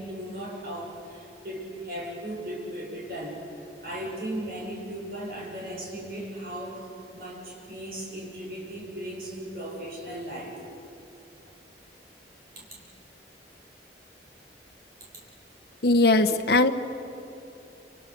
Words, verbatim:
is not how it have to be written. I think many people underestimate how much peace integrity brings to professional life. Yes, and